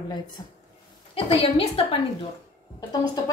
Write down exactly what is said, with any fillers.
Это я вместо помидор, потому что